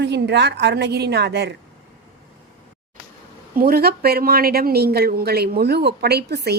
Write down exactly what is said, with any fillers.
கூறுகின்றார் அருணகிரிநாதர். முருகப் பெருமானிடம் நீங்கள் உங்களை முழு ஒப்படைப்பு செய்ய